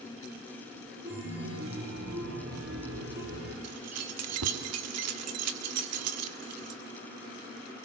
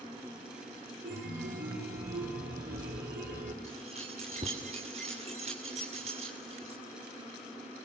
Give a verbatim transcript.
(no speech)